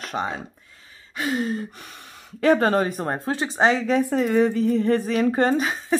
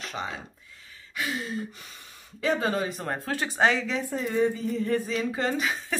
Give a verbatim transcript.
Schalen. Ich habe da neulich so mein Frühstücksei gegessen, wie ihr hier sehen könnt.